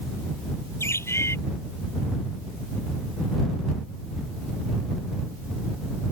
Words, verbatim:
(no speech)